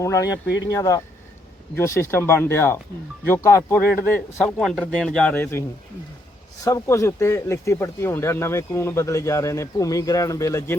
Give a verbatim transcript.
ਆਉਣ ਵਾਲੀਆਂ ਪੀੜ੍ਹੀਆਂ ਦਾ ਜੋ ਸਿਸਟਮ ਬਣ ਰਿਹਾ, ਜੋ ਕਾਰਪੋਰੇਟ ਦੇ ਸਭ ਕੁਝ ਅੰਡਰ ਦੇਣ ਜਾ ਰਹੇ ਤੁਸੀਂ, ਸਭ ਕੁਝ ਉੱਤੇ ਲਿਖਤੀ ਪੜਤੀ ਹੋਣ ਡਿਆ। ਨਵੇਂ ਕਾਨੂੰਨ ਬਦਲੇ ਜਾ ਰਹੇ ਨੇ, ਭੂਮੀ ਗ੍ਰਹਿਣ ਬਿੱਲ